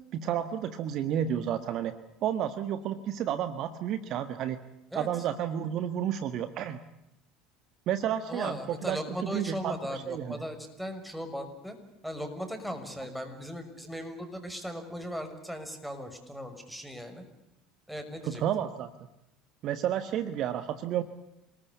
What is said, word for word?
bir tarafları da çok zengin ediyor zaten hani. Ondan sonra yok olup gitse de adam batmıyor ki abi. Hani evet. Adam zaten vurduğunu vurmuş oluyor. Mesela şey ya, mesela Lokma'da o hiç olmadı abi. Şey Lokma'da yani. Cidden çoğu battı. Yani Lokma'da kalmış yani. Ben bizim bizim evimin burada beş tane lokmacı vardı. Bir tanesi kalmamış. Tutunamamış. Düşün yani. Evet ne diyecektin? Tutunamaz zaten. Mesela şeydi bir ara hatırlıyorum.